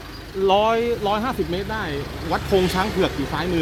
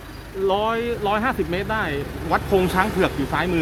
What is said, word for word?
ร้อยร้อยห้าสิบเมตรได้วัดโพงช้างเผือกอยู่ซ้ายมือ